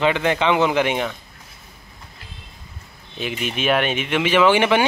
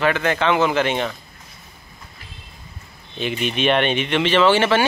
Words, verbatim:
फटते हैं, काम कौन करेगा। एक दीदी आ रही है, दीदी तुम भी जमाओगी ना पन्नी।